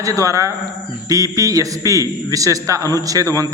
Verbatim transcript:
राज्य द्वारा D P S P विशेषता अनुच्छेद